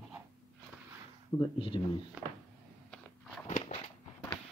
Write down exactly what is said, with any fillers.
Bu da yirmi.